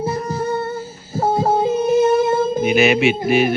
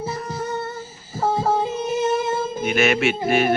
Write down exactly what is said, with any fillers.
ดีเลยบิดดี